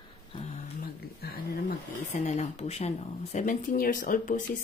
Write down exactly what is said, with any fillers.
uh, mag, uh, ano na, mag-iisa na lang po siya, no? seventeen years old po si